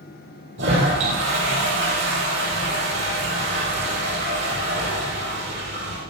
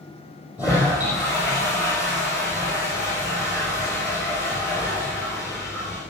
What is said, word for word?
(no speech)